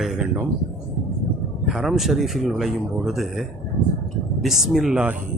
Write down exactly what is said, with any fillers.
வேண்டும். ஹரம் ஷரீஃபில் நுழையும் பொழுது பிஸ்மில்லாஹி